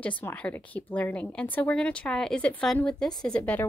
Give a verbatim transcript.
Just want her to keep learning. And so we're going to try, is it fun with this? Is it better